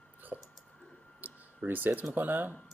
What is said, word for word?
خب ریست میکنم.